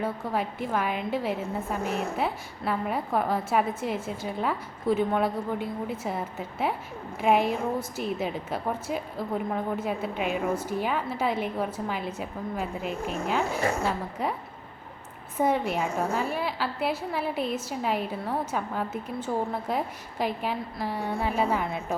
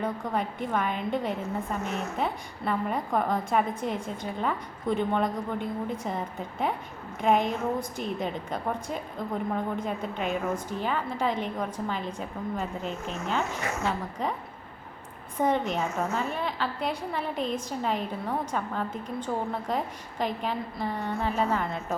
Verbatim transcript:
വെള്ളമൊക്കെ വറ്റി വഴണ്ട് വരുന്ന സമയത്ത് നമ്മൾ ചതച്ച് വെച്ചിട്ടുള്ള കുരുമുളക് പൊടിയും കൂടി ചേർത്തിട്ട് ഡ്രൈ റോസ്റ്റ് ചെയ്തെടുക്കുക. കുറച്ച് കുരുമുളക് പൊടി ചേർത്ത് ഡ്രൈ റോസ്റ്റ് ചെയ്യുക. എന്നിട്ട് അതിലേക്ക് കുറച്ച് മല്ലിച്ചപ്പും വിതറി കഴിഞ്ഞാൽ നമുക്ക് സെർവ് ചെയ്യാം കേട്ടോ. നല്ല അത്യാവശ്യം നല്ല ടേസ്റ്റ് ഉണ്ടായിരുന്നു. ചപ്പാത്തിക്കും ചോറിനൊക്കെ കഴിക്കാൻ നല്ലതാണ് കേട്ടോ.